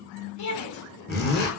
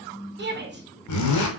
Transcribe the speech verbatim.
Damn it!